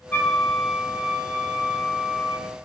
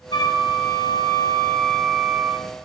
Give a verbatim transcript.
(no speech)